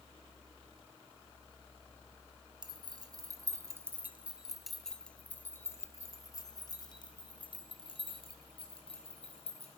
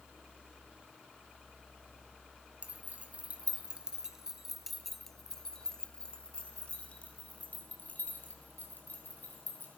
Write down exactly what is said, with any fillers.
(no speech)